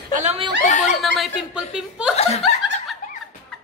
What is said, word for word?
Alam mo yung tubo na may pimple-pimple?